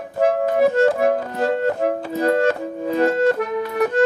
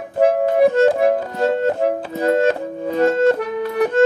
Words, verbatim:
(no speech)